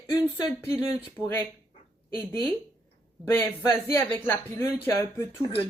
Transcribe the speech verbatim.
une seule pilule qui pourrait aider, ben vas-y avec la pilule qui a un peu tout dedans.